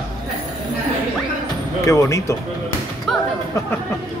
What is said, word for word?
Qué bonito.